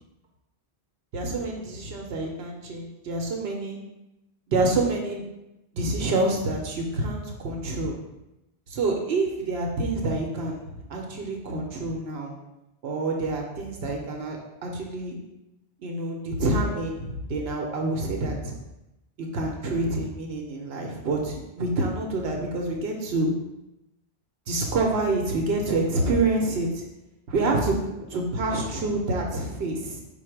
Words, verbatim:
There are so many decisions that you can't change. There are so many there are so many decisions that you can't control. So if there are things that you can actually control now, or there are things that you can a- actually, you know, determine, then I, I would say that you can create a meaning in life. But we cannot do that because we get to discover it, we get to experience it. We have to, to pass through that phase